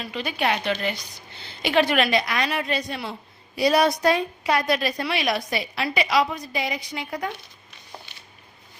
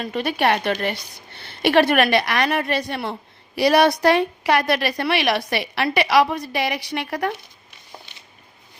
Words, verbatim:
To the cathode race. ఇక్కడ చూడండి anode race ఏమో ఇలా వస్తాయి, క్యాథోడ్ రేస్ ఏమో ఇలా వస్తాయి, అంటే ఆపోజిట్ డైరెక్షనే కదా.